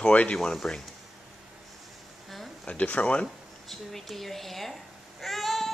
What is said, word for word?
toy do you want to bring? Huh? A different one? Should we redo your hair?